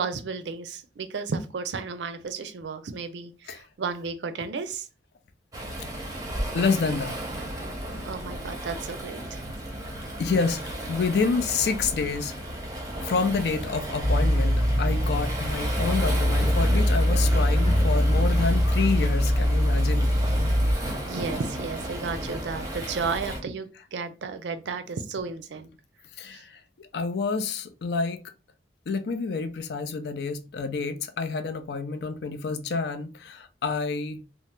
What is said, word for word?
possible days, because of course I know manifestation works maybe one week or ten days. Less than that. Oh my god, that's so great. Yes, within six days from the date of appointment, I got my phone number, for which I was trying for more than three years. Can you imagine? Yes, yes, I got you. That the joy after you get that get that is so insane. I was like, let me be very precise with the days, uh, dates. I had an appointment on twenty-first Jan. I